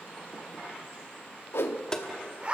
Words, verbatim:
(no speech)